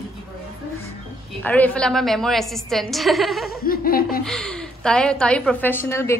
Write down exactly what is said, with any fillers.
আৰু এফালে আমাৰ মেমৰ এসিস্টেন্ট তাই তাই প্ৰফেশনাল